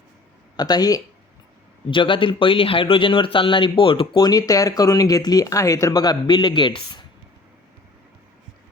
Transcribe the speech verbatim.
आता ही जगातील पहिली हायड्रोजनवर चालणारी बोट कोणी तयार करून घेतली आहे? तर बघा, बिल गेट्स.